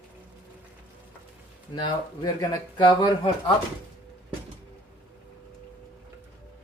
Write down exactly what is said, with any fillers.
Now we're gonna cover her up.